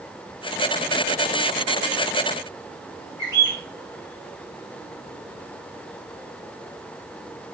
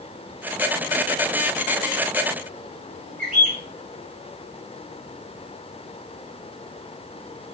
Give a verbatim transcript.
(no speech)